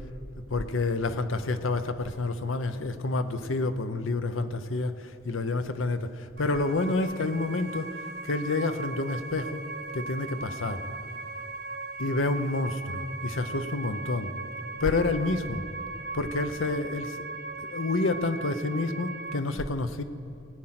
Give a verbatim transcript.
porque la fantasía estaba desapareciendo a los humanos, es como abducido por un libro de fantasía y lo lleva a ese planeta. Pero lo bueno es que hay un momento que él llega frente a un espejo que tiene que pasar y ve un monstruo y se asusta un montón. Pero era el mismo, porque él, se, él huía tanto de sí mismo que no se conocía.